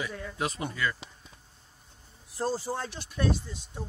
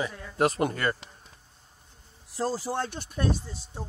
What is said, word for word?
There. This one here. So, so I just placed this stone.